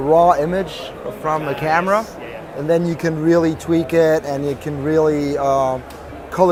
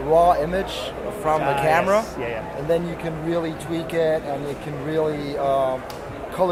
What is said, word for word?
raw image from the camera, yeah. And then you can really tweak it and you can really uh,